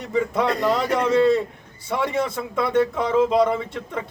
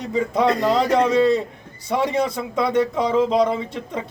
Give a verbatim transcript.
ਬਿਰਥਾ ਨਾ ਜਾਵੇ, ਸਾਰੀਆਂ ਸੰਗਤਾਂ ਦੇ ਕਾਰੋਬਾਰਾਂ ਵਿੱਚ ਤਰੱਕੀ